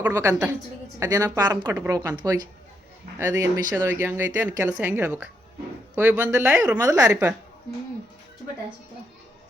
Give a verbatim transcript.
ಕೊಡ್ಬೇಕಂತ ಅದೇನೋ ಫಾರ್ಮ್ ಕೊಟ್ಟು ಬರ್ಬೇಕಂತ ಹೋಗಿ ಅದೇನು ಮಿಶೋದೊಳಗೆ ಹಂಗೈತೆ ಏನು ಕೆಲಸ ಹೆಂಗೆ ಹೇಳ್ಬೇಕು ಹೋಗಿ ಬಂದಿಲ್ಲ ಇವರು ಮೊದಲು ಅರಿಪ